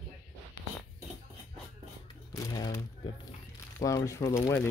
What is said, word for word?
We have the flowers for the wedding.